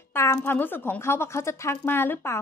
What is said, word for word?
ตามความรู้สึกของเขาว่าเขาจะทักมาหรือเปล่า